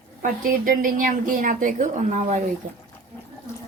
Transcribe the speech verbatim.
പറ്റിയിട്ടുണ്ട്. ഇനി നമുക്ക് ഇതിനകത്തേക്ക് ഒന്നാം പാൽ ഒഴിക്കാം.